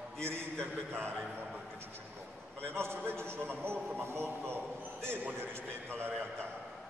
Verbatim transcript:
di reinterpretare il mondo che ci circonda. Ma le nostre leggi sono molto ma molto deboli rispetto alla realtà.